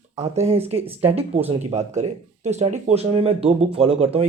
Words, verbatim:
आते हैं इसके स्टैटिक पोर्शन की बात करें तो स्टैटिक पोर्शन में मैं दो बुक फॉलो करता हूँ।